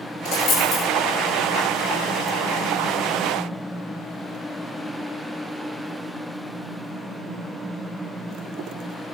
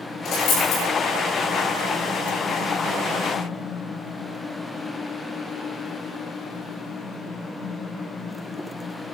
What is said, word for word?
(no speech)